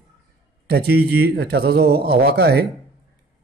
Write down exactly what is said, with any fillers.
त्याची जी त्याचा जो आवाका आहे